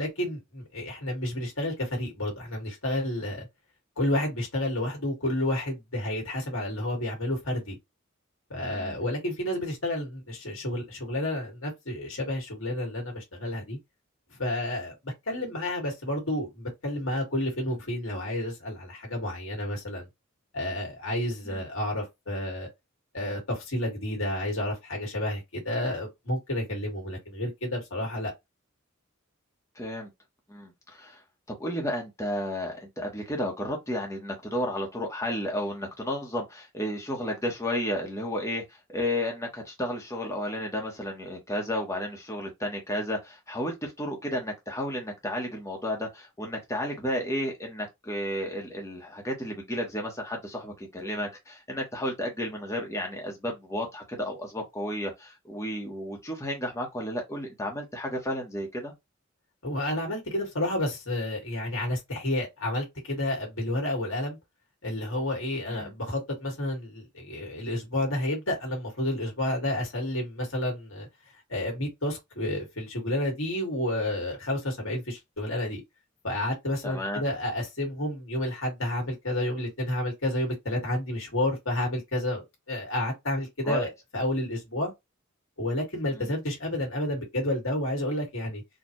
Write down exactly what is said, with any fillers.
لكن م إحنا مش بنشتغل كفريق برضه، إحنا بنشتغل كل واحد بيشتغل لوحده، وكل واحد هيتحاسب على اللي هو بيعمله فردي. ف ولكن في ناس بتشتغل ش شغل شغلانة نفس شبه الشغلانة اللي أنا باشتغلها دي، فباتكلم معاها بس برضه باتكلم معاها كل فين وفين لو عايز أسأل على حاجة معيّنة مثلًا، آآ عايز أعرف آآ تفصيلة جديدة، عايز أعرف حاجة شبه كده، ممكن أكلمهم، لكن غير كده بصراحة لأ. فهمتك، إمم. طب قُل لي بقى أنت أنت قبل كده جرّبت يعني إنّك تدوّر على طُرق حَل أو إنّك تنظّم آآ شُغلك ده شوية اللي هو إيه، آآ إنّك هتشتغل الشغل الأولاني ده مثلًا ي كذا وبعدين الشغل التاني كذا، حاولت في طُرق كده إنّك تحاول إنّك تعالج الموضوع ده وإنّك تعالج بقى إيه، إنّك آه، ال الحاجات اللي بتيجي لك زي مثلًا حد صاحبك يكلّمك، إنّك تحاول تأجّل من غير يعني أسباب واضحة كده أو أسباب قوية و وتشوف هينجح معاك والّا لأ، قُل لي أنت عملت حاجة فعلًا زي كده؟ هو أنا عملت كده بصراحة بس يعني على استحياء، عملت كده بالورقة والقلم، اللي هو إيه، أنا إمم، باخطط مثلًا ال الأسبوع ده هيبدأ، أنا المفروض الأسبوع ده أسلِّم مثلًا آآ مية task في الشغلانة دي وخمسة وسبعين في الشغلانة دي، فقعدت مثلًا تمام، كده أقسّمهم، يوم الأحد هاعمل كذا، يوم الاتنين هاعمل كذا، يوم التلات عندي مشوار فهاعمل كذا، آآ قعدت أعمل كده كويس، في أول الأسبوع. ولكن ما إمم. التزمتش أبدًا، أبدًا بالجدول ده، وعايز أقول لك يعني